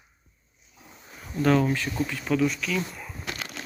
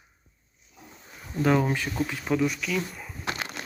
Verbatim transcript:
Udało mi się kupić poduszki.